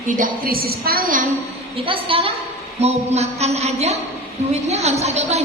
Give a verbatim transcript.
tidak krisis pangan, kita sekarang mau makan aja duitnya harus agak banyak.